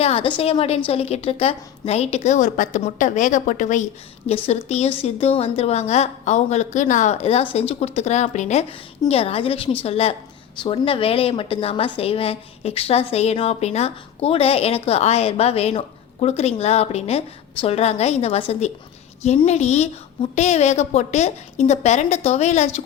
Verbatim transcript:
அதை செய்ய மாட்டேன்னு சொல்லிக்கிட்டு இருக்க, நைட்டுக்கு ஒரு பத்து முட்டை வேக போட்டு வை, இங்கே சுருத்தியும் சித்தும் வந்துடுவாங்க, அவங்களுக்கு நான் ஏதாவது செஞ்சு கொடுத்துக்கிறேன் அப்படின்னு இங்கே ராஜலக்ஷ்மி சொல்ல, சொன்ன வேலையை மட்டும்தாம்மா செய்வேன், எக்ஸ்ட்ரா செய்யணும் அப்படின்னா கூட எனக்கு ஆயிரரூபா வேணும், கொடுக்குறீங்களா அப்படின்னு சொல்கிறாங்க இந்த வசந்தி. என்னடி முட்டையை வேக போட்டு இந்த பிரண்டை துவையில் அரைச்சி